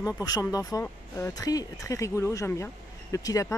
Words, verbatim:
Pour chambre d'enfant, euh, très, très rigolo, j'aime bien. Le petit lapin.